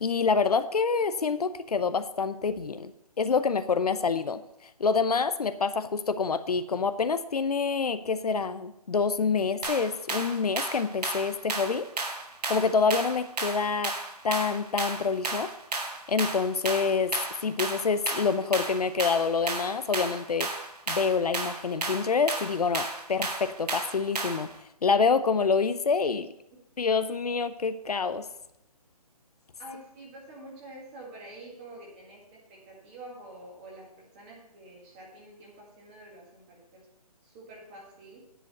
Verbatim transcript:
Y la verdad que siento que quedó bastante bien. Es lo que mejor me ha salido. Lo demás me pasa justo como a ti, como apenas tiene, ¿qué será? Dos meses, un mes que empecé este hobby. Como que todavía no me queda tan, tan prolijo. Entonces, sí, pues ese es lo mejor que me ha quedado. Lo demás, obviamente, veo la imagen en Pinterest y digo, no, perfecto, facilísimo. La veo como lo hice y, Dios mío, qué caos. Ay, sí, pasa mucho eso por ahí, como que tenés expectativas o, o las personas que ya tienen tiempo haciéndolo lo hacen parecer súper fácil